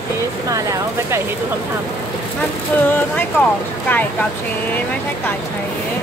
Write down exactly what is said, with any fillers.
ชีสมาแล้วไปไก่ให้ดูคำทำมันคือไส้กรอกไก่กับชีสไม่ใช่ไก่ชีส